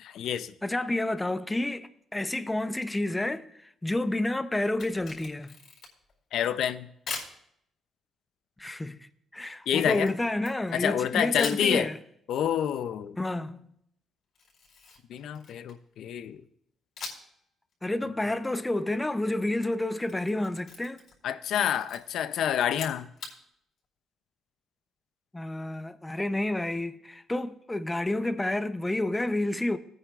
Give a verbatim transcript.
ये सब। अच्छा आप ये बताओ कि ऐसी कौन सी चीज है जो बिना पैरों के चलती है। एरोप्लेन। यही वो था तो क्या? उड़ता है ना। अच्छा, ये च- उड़ता है, ये चलती चलती है। है। ओ। हाँ। बिना पैरों के। अरे तो पैर तो उसके होते हैं ना, वो जो व्हील्स होते हैं उसके पैर ही मान सकते हैं। अच्छा अच्छा अच्छा, गाड़ियां। आ, अरे नहीं भाई। तो गाड़ियों के पैर वही हो गए, व्हील्स ही हो।